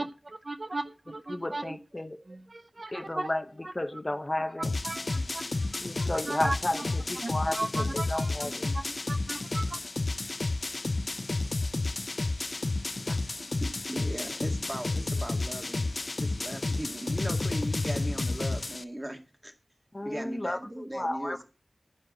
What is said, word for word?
You would think that it's a lack because you don't have it. You show you how talented people are because they don't have it. Yeah, it's about it's about loving, just loving people. You know, Queen, you got me on the love thing, right? You got me love to do that.